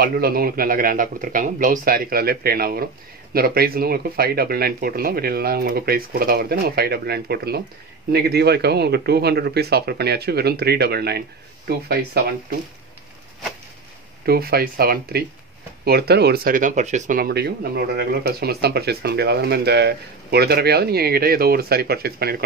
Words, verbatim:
பல்லுல வந்து உங்களுக்கு நல்லா கிராண்டா கொடுத்துருக்காங்க. பிளவுஸ் சாரி கலர்லேயே பிளேனா வரும். இதோட ப்ரைஸ் வந்து உங்களுக்கு ஃபைவ் டபுள் நைன் போட்டிருந்தோம். வெளியிலலாம் உங்களுக்கு ப்ரைஸ் கூட தான் வருது. நம்ம ஃபைவ் டபுள் நைன் போட்டிருந்தோம். இன்னைக்கு தீபாவளிக்காக உங்களுக்கு டூ ஹண்ட்ரட் ருபீஸ் ஆஃபர் பண்ணியாச்சு. வெறும் three double nine two five seven two two five seven three ஒருத்தர் ஒரு சாரி தான் பர்ச்சேஸ் பண்ண முடியும். நம்மளோட ரெகுலர் கஸ்டமர்ஸ் தான் பர்ச்சேஸ் பண்ண முடியாது. அதாவது நம்ம இந்த ஒரு தடவையாவது நீங்கள் எங்கிட்ட ஏதோ ஒரு சாரி பர்ச்சேஸ் பண்ணியிருக்கோம்.